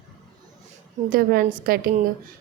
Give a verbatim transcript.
the friends cutting